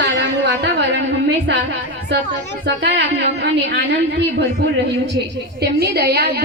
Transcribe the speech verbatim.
શાળાનું વાતાવરણ હંમેશા સકારાત્મક અને આનંદથી ભરપૂર રહ્યું છે. તેમની દયા